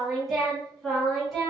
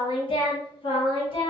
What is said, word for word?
Falling down, falling down.